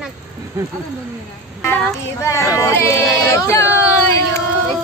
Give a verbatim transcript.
Happy birthday to you.